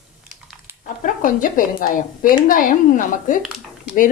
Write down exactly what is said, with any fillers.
அப்புறம் கொஞ்சம் பெருங்காயம். பெருங்காயம் நமக்கு வெறும்